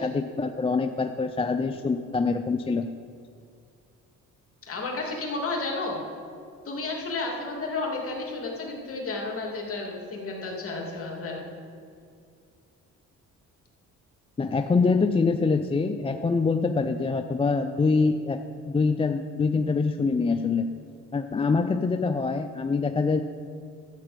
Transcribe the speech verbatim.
একাধিকবার করে অনেকবার করে সারা দিয়ে শুনতাম, এরকম ছিল। আমার কাছে কি মনে হয় জানো, তুমি আসলে আসিফ আজহারের অনেক গানই শুনেছো, কিন্তু তুমি জানো না যে এটার সিঙ্গারটা হচ্ছে আসিফ আজহার। না, এখন যেহেতু চিনে ফেলেছি, এখন বলতে পারি যে হয়তোবা দুই এক দুইটা দুই তিনটা বেশি শুনিনি আসলে। কারণ আমার ক্ষেত্রে যেটা হয়, আমি দেখা যায়